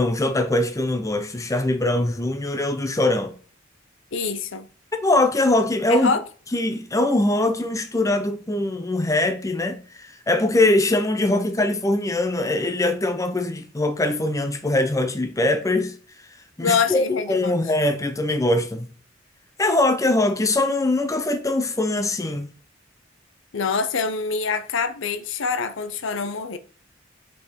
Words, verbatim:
Um Jota Quest que eu não gosto. Charlie Brown Júnior é o do Chorão. Isso. É rock, é rock. É É um rock? rock, é um rock misturado com um rap, né? É porque chamam de rock californiano. É, Ele tem alguma coisa de rock californiano, tipo Red Hot Chili Peppers. Gosto de Misturado Red com o Hot. rap, eu também gosto. É rock, é rock. Só não, nunca foi tão fã assim. Nossa, eu me acabei de chorar quando o Chorão morreu.